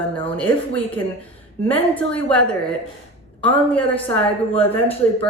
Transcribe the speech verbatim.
unknown. If we can mentally weather it, on the other side, we will eventually burn